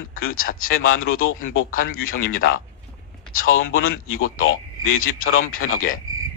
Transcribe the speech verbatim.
그 자체만으로도 행복한 유형입니다. 처음 보는 이곳도 내 집처럼 편하게